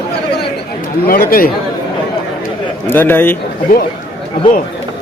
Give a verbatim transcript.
അമ്മോടൊക്കെ എന്തായി അബോ അബോ